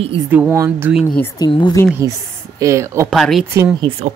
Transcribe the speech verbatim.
He is the one doing his thing, moving his uh, operating his